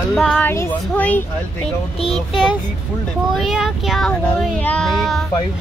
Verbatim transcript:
बारिश हुई, हो या क्या हो या